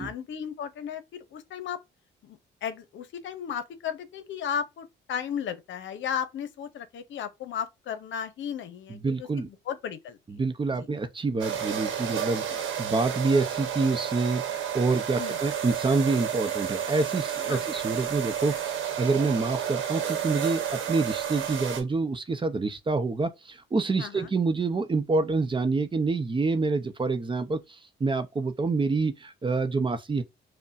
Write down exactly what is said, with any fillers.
मान भी इम्पोर्टेंट है, फिर उस टाइम आप उम, एग्ज़ उसी टाइम माफ़ी कर देते हैं कि आपको टाइम लगता है या आपने सोच रखा है कि आपको माफ़ करना ही नहीं है, ये जो उसकी बिल्कुल, बहुत बड़ी गलती है? बिल्कुल जी। आपने अच्छी बात बोली कि मतलब बात भी ऐसी की उसने और क्या हुँ, कहते हैं इंसान भी इम्पोर्टेंट है। ऐसी हाँ, ऐसी सूरत में देखो अगर मैं माफ़ करता हूँ क्योंकि मुझे अपने रिश्ते की ज़्यादा जो उसके साथ रिश्ता होगा, उस हाँ, रिश्ते हाँ, की मुझे वो इम्पोर्टेंस जाननी है कि नहीं ये मेरे ज फॉर एग्ज़ाम्पल मैं आपको बताऊँ मेरी अ, जो मासी है